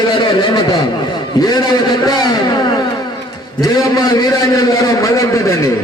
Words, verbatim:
రేమత ఏడవ జత జయమ్మ వీరాంజన్ గారు మల్లంపేట అండి.